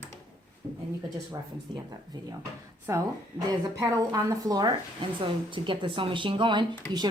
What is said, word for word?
And you could just reference the other video. So there's a pedal on the floor, and so to get the sewing machine going, you should